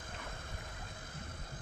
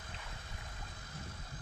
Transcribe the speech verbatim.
(no speech)